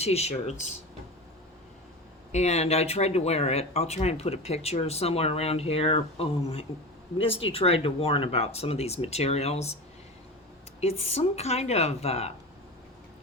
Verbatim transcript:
t-shirts, and I tried to wear it. I'll try and put a picture somewhere around here. Oh my, Misty tried to warn about some of these materials. It's some kind of uh,